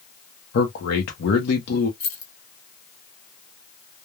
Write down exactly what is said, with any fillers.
Her great weirdly blue